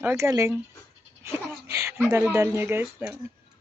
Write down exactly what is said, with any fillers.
Oh, galing. Ang dal-dal niya, guys.